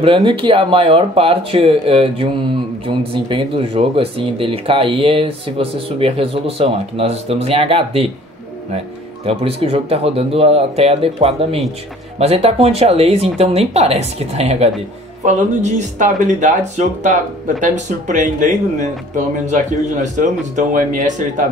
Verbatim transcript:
Lembrando que a maior parte uh, de, um, de um desempenho do jogo, assim, dele cair é se você subir a resolução. Aqui nós estamos em H D, né? Então é por isso que o jogo está rodando até adequadamente. Mas ele tá com anti-laser, então nem parece que tá em H D. Falando de estabilidade, esse jogo tá até me surpreendendo, né? Pelo menos aqui onde nós estamos, então o M S ele tá